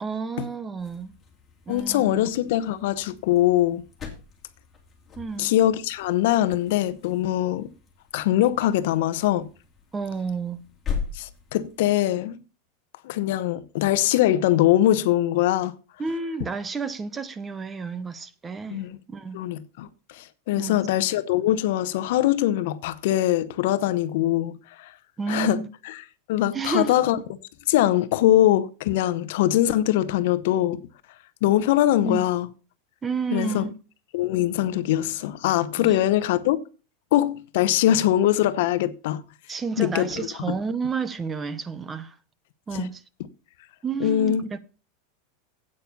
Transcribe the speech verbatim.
어, 엄청 음, 어렸을 때 가가지고 음, 기억이 잘 안 나야 하는데 너무 강력하게 남아서 어, 그때 그냥 날씨가 일단 너무 좋은 거야. 음, 날씨가 진짜 중요해, 여행 갔을 때. 음, 음, 그러니까. 그래서 맞아. 날씨가 너무 좋아서 하루 종일 막 밖에 돌아다니고 음, 막 바다가 춥지 않고 그냥 젖은 상태로 다녀도 너무 편안한 음, 거야. 그래서 음, 너무 인상적이었어. 아, 앞으로 여행을 가도 꼭 날씨가 좋은 곳으로 가야겠다. 진짜 날씨 느꼈던 것 정말 중요해, 정말. 어, 같아. 음, 음, 그래.